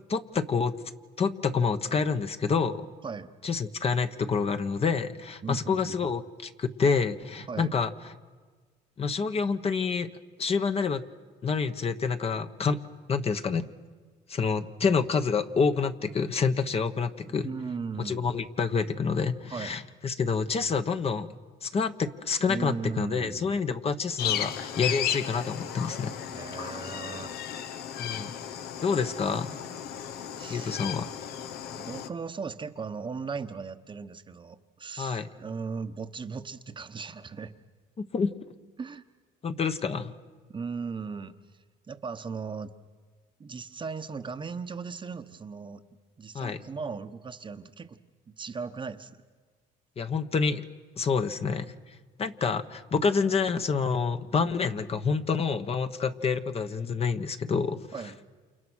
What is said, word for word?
取った子をつ、取った駒を使えるんですけど、はい。チェスに使えないってところがあるので、まあ、そこがうんうんうん。すごい大きくて、はい。なんか、まあ、将棋は本当に終盤になればなるにつれて、なんか、かん、なんていうんですかね。その手の数が多くなっていく、選択肢が多くなっていく、う持ち駒ん。がいっぱい増えていくので。はい。ですけど、チェスはどんどん少なって、少うなくなっていくので、そういう意ん。味で僕はチェスの方がやりやすいかなと思ってますね。うん。どうですかゆうとさんは？僕もそうです。結構あの、オンラインとかでやってるんですけど、はい。うーん、ぼちぼちって感じですね。本当ですか？うーん。やっぱその、実際にその画面上でするのと、その、実際に駒はい。を動かしてやるのと結構違うくないです？いや、本当にそうですね。なんか、僕は全然、その、盤面、なんか本当の盤を使ってやることは全然ないんですけど、はい。